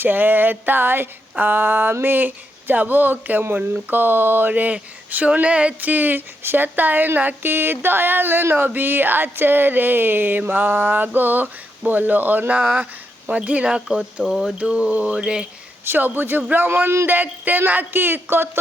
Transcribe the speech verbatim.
চেতায় আমি যাব কেমন করে, শুনেছি সেতায় নাকি দয়াল নবী আছে রে। মাগো বলো না মদিনা কত দূরে, সবুজ ভ্রমণ দেখতে নাকি কত